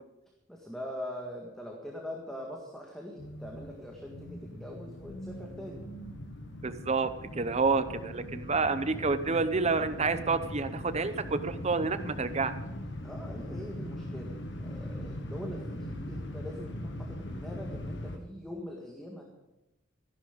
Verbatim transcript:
بس بقى انت لو كده بقى انت باصص على الخليج تعمل لك قرشين تيجي تتجوز وتسافر تاني. بالظبط كده، هو كده. لكن بقى امريكا والدول دي لو انت عايز تقعد فيها تاخد عيلتك وتروح تقعد هناك ما ترجعش. اه هي هي دي المشكله. آه، دول الخليج انت لازم تكون حاطط في دماغك ان انت في يوم من الايام